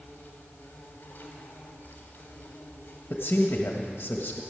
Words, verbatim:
It seemed to him, so to speak,